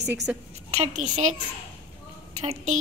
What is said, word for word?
six, thirty-six, thirty.